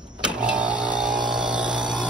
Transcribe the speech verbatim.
(no speech)